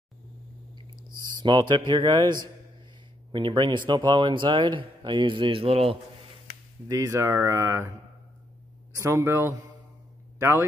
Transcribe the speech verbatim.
Small tip here, guys. When you bring your snowplow inside, I use these little, these are uh, snowmobile dollies.